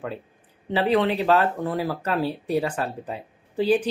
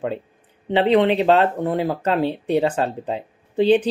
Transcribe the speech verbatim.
पड़े। नबी होने के बाद उन्होंने मक्का में तेरह साल बिताए। तो ये थी